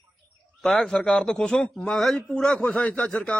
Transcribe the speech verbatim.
ਤਾਂ ਸਰਕਾਰ ਤੋਂ ਖੁਸ਼ ਹੋ? ਮੈਂ ਕਿਹਾ ਜੀ ਪੂਰਾ ਖੁਸ਼ ਹਾਂ ਇਸ ਤਾਂ ਸਰਕਾਰ